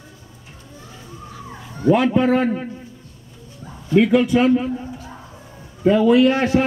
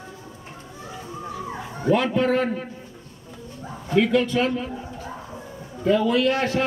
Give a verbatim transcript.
One per run. Nicholson. Kaya uya sa